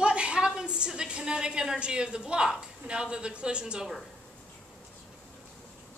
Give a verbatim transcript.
What happens to the kinetic energy of the block now that the collision's over?